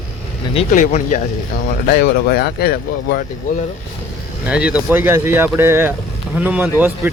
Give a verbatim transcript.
ને નીકળી પણ ગયા છે અમારા ડ્રાઈવરો ભાઈ આંકે છે બાટી બોલેરો ને હજી તો પહોંચ્યા છીએ આપણે હનુમંત હોસ્પિટલ